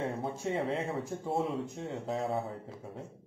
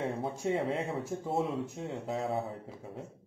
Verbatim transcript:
மொச்சையை வேக வச்சு தோல் உரிச்சு தயாராக வைத்திருக்கிறது.